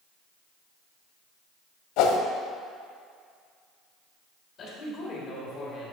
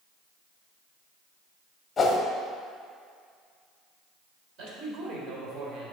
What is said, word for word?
Let me go in over forehead.